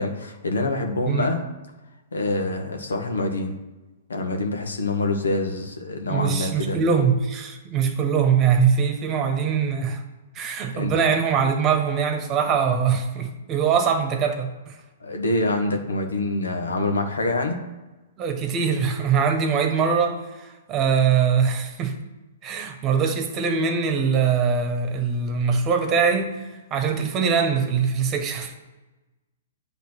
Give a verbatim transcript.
اللي انا بحبهم مم. بقى آه، الصراحه المعيدين. يعني المعيدين بحس ان هم لزاز نوعا ما مش مش كده. كلهم مش كلهم يعني، في في موالين ربنا يعينهم على دماغهم يعني بصراحة. بيبقوا أصعب من الدكاترة ليه عندك معيدين آه، عملوا معاك حاجه يعني؟ كتير. أنا عندي معيد مرة آه، مرضاش يستلم مني ال- المشروع بتاعي عشان تليفوني رن في ال- في السكشن.